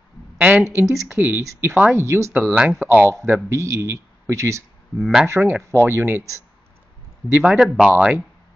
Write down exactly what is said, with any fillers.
And in this case, if I use the length of the B E, which is measuring at four units, divided by